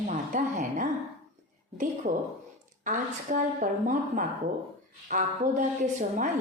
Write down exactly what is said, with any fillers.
माता है ना, देखो आजकल परमात्मा को आपदा के समय